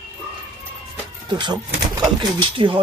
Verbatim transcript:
তো সব কালকে বৃষ্টি হয়।